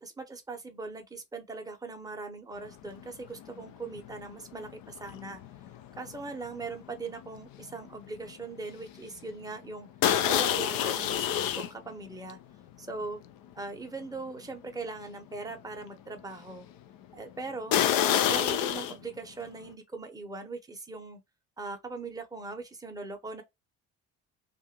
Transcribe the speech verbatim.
As much as possible nag-i-spend talaga ako ng maraming oras dun kasi gusto kong kumita ng mas malaki pa sana. Kaso nga lang meron pa din akong isang obligasyon din which is yun nga yung kong kapamilya. So, uh, even though siyempre kailangan ng pera para magtrabaho, eh, pero meron din ng obligasyon na hindi ko maiwan which is yung uh, kapamilya ko nga which is yung lolo ko na